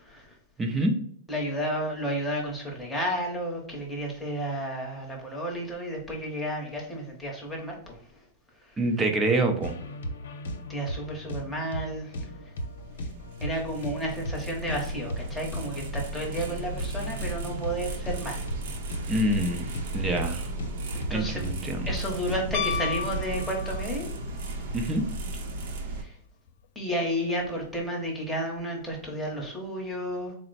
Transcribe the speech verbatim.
Ujú. Le ayudaba, lo ayudaba con sus regalos, que le quería hacer a, a la polola y todo, y después yo llegaba a mi casa y me sentía súper mal, pues. Te creo, po. Me sentía súper, súper mal. Era como una sensación de vacío, ¿cachai? Como que estar todo el día con la persona, pero no poder ser más. Mm, ya. Entonces, Entiendo. eso duró hasta que salimos de cuarto medio. Ujú. Y ahí ya por temas de que cada uno entró a estudiar lo suyo,